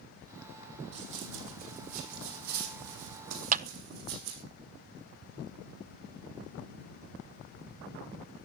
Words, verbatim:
(no speech)